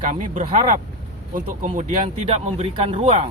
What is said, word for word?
kami berharap untuk kemudian tidak memberikan ruang